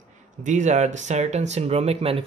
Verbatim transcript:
These are the certain syndromic manifestations